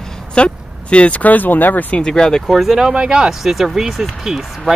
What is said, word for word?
So, see, these crows will never seem to grab the cords, and oh my gosh, there's a Reese's Piece right